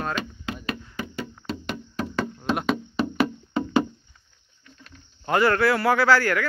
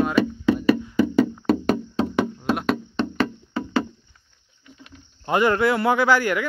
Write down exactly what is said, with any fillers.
हमारे ल हजुरहरुको यो मकै बारी हेरेको